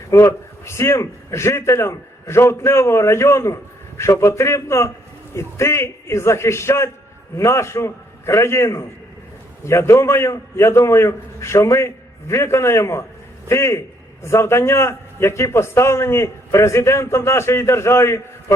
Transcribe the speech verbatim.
От, всім жителям Жовтневого району, що потрібно йти і захищати нашу країну. Я думаю, я думаю, що ми виконаємо ті завдання, які поставлені президентом нашої держави.